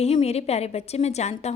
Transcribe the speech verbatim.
ये मेरे प्यारे बच्चे, मैं जानता हूँ